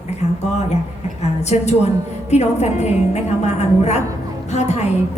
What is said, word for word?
นะคะก็อยากเชิญชวนพี่น้องแฟนเพลงนะคะมาอนุรักษ์ผ้าไทย